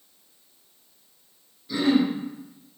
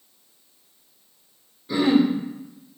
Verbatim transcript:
(no speech)